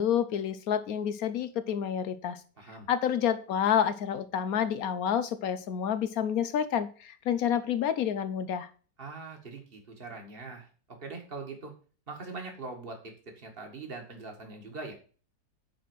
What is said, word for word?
Lalu pilih slot yang bisa diikuti mayoritas. Paham. Atur jadwal acara utama di awal supaya semua bisa menyesuaikan rencana pribadi dengan mudah. Ah, jadi gitu caranya. Oke deh kalau gitu. Makasih banyak loh buat tips-tipsnya tadi dan penjelasannya juga ya.